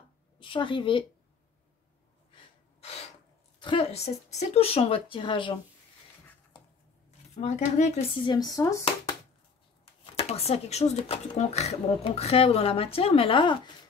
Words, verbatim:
je suis arrivée. C'est touchant votre tirage. On va regarder avec le sixième sens. Alors s'il y a quelque chose de plus concret, bon, concret ou dans la matière, mais là,